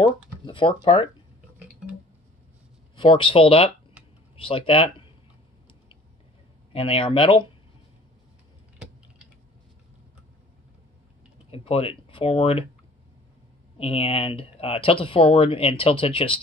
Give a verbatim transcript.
fork, the fork part. Forks fold up, just like that. And they are metal. You can put it forward and uh, tilt it forward and tilt it just